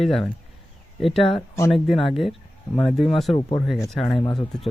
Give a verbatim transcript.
যাবেন। এটা অনেক দিন আগের, মানে দুই মাসের উপর হয়ে গেছে, আড়াই মাস হতে